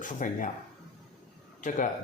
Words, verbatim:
出粉量，这个